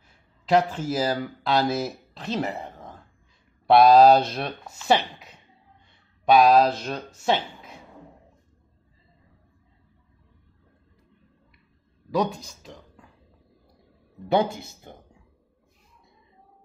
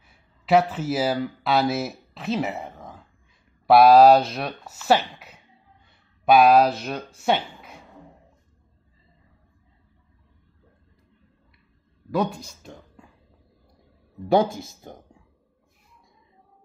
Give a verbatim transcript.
quatrième année primaire, page cinq, page cinq. Dentiste, dentiste.